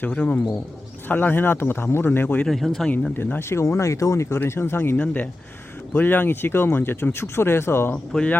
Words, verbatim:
그러면 뭐 산란해놨던 거 다 물어내고 이런 현상이 있는데, 날씨가 워낙에 더우니까 그런 현상이 있는데, 벌량이 지금은 이제 좀 축소를 해서 벌량